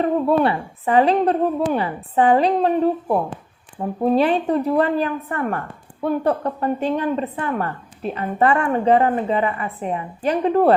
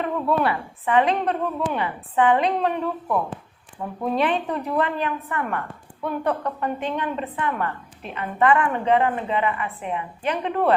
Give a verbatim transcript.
berhubungan, saling berhubungan, saling mendukung, mempunyai tujuan yang sama untuk kepentingan bersama di antara negara-negara ASEAN. Yang kedua,